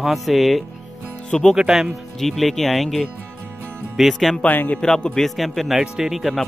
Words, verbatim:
वहाँ से सुबह के टाइम जीप लेके आएंगे, बेस कैंप आएंगे, फिर आपको बेस कैंप पे नाइट स्टे नहीं करना